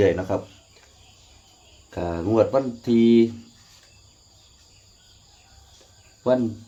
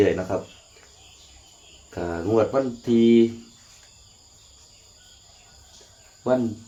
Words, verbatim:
เลยนะครับงวดวันที่วัน